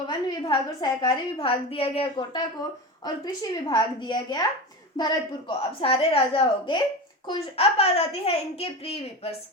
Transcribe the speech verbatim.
One विभाग और सहकारी विभाग दिया गया कोटा को और कृषि विभाग दिया गया भरतपुर को। अब सारे राजा हो गए खुश। अब बात आती है इनके प्री विपर्स।